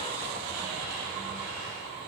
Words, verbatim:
(no speech)